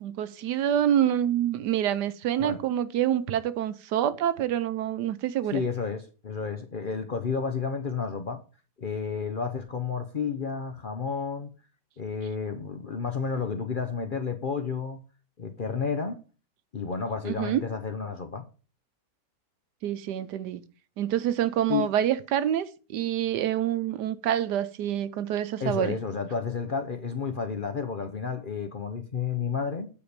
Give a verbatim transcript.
Un cocido, no- mira, me suena Bueno, como que es un plato con sopa, pero no, no estoy segura. sí, eso es, eso es. E- El cocido básicamente es una sopa. Eh, lo haces con morcilla, jamón, eh, más o menos lo que tú quieras meterle, pollo, eh, ternera, y bueno, básicamente es Ujú. hacer una sopa. Sí, sí, entendí. Entonces son como Y varias carnes y eh, un, un caldo así con todos esos eso sabores. es, o sea, tú haces el caldo, es muy fácil de hacer porque al final, eh, como dice mi madre,